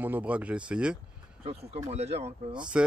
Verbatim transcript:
Monobras que j'ai essayé. Je le trouve comment, légère un peu, hein.